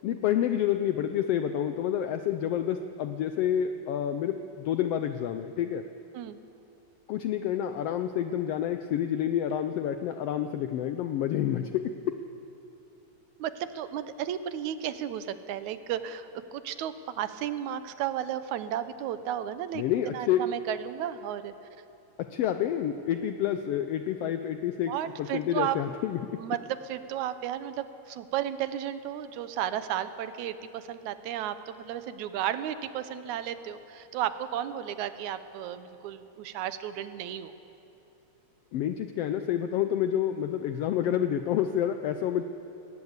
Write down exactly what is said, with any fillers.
नहीं पढ़ने की ज़रूरत नहीं पड़ती है सही बताऊँ तो मतलब ऐसे ज़बरदस्त अब जैसे अ, मेरे दो दिन बाद एग्ज़ाम है, ठीक है? हुँ। कुछ नहीं करना, आराम से एकदम जाना, एक सीरीज़ लेनी है, आराम से बैठना, आराम से लिखना है, एकदम मज़े ही मज़े। मतलब तो मत अरे पर ये कैसे हो सकता है? लाइक कुछ तो पासिंग मार्क्स का वाला फंडा भी तो होता होगा ना, नहीं, लाइक नहीं इतना अच्छे अच्छा मैं कर लूँगा और अच्छे आते हैं अस्सी प्लस पचासी, व्हाट? छियासी फिर तो परसेंटेज ऐसे आप आते हैं। मतलब फिर तो आप यार मतलब सुपर इंटेलिजेंट हो जो सारा साल पढ़ के अस्सी परसेंट लाते हैं। आप तो मतलब ऐसे जुगाड़ में अस्सी परसेंट ला लेते हो। तो आपको कौन बोलेगा कि आप अ, बिल्कुल होशियार स्टूडेंट नहीं हो? मेन चीज़ क्या है ना, सही बताऊँ तो मैं जो मतलब एग्ज़ाम वगैरह भी देता हूँ, उससे ज़्यादा पैसा मैं